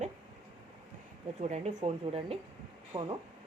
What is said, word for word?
చూడండి ఫోన్ చూడండి ఫోను